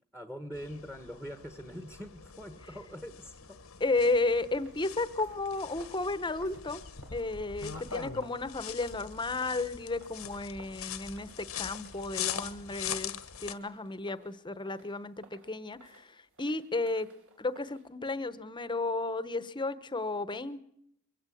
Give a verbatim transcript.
¿A dónde entran los viajes en el tiempo en todo eso? Eh, empieza como un joven adulto eh, que tiene como una familia normal, vive como en, en este campo de Londres, tiene una familia pues relativamente pequeña y eh, creo que es el cumpleaños número dieciocho o veinte